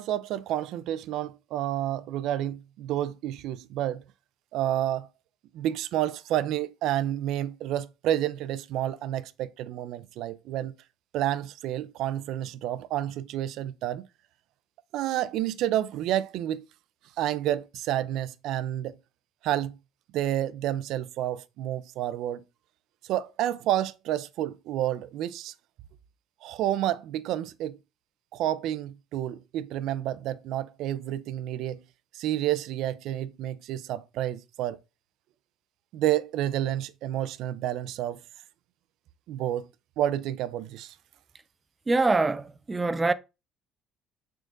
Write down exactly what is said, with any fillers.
Shops are concentration on uh, regarding those issues, but uh, big smalls funny and meme represented a small unexpected moments like when plans fail, confidence drop, on situation turn. Uh, instead of reacting with anger, sadness, and help they themselves of move forward. So a fast stressful world which Homer becomes a coping tool. It remembers that not everything need a serious reaction. It makes a surprise for the resilience, emotional balance of both. What do you think about this? Yeah, you're right.